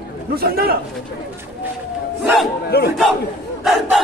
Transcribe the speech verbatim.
Nusantara! Serang! Serang!